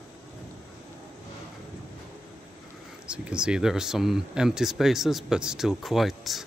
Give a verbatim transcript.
So you can see there are some empty spaces, but still quite